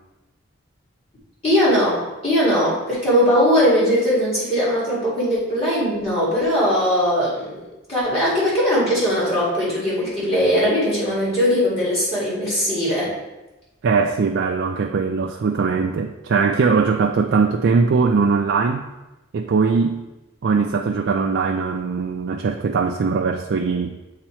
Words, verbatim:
Io no, io no, perché avevo paura, i miei genitori non si fidavano troppo, quindi online no, però... cioè, beh, anche perché a me non piacevano troppo i giochi multiplayer, a me piacevano i giochi con delle storie immersive. Eh sì, bello anche quello, assolutamente. Cioè, anch'io ho giocato tanto tempo non online e poi ho iniziato a giocare online a una certa età, mi sembra verso i